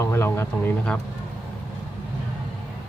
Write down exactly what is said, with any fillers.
ต้องให้เรางัดตรงนี้นะครับ